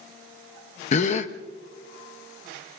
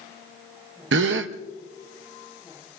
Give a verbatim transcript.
(no speech)